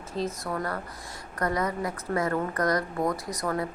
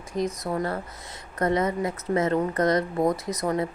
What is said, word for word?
ਬਹੁਤ ਹੀ ਸੋਹਣਾ colour next maroon colour ਬਹੁਤ ਹੀ ਸੋਹਣੇ